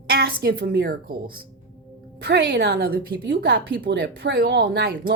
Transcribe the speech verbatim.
asking for miracles, praying on other people. You got people that pray all night long.